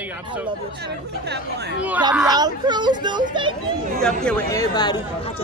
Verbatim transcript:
I'm so Y'all cruise, dude. Thank you. We up here with everybody.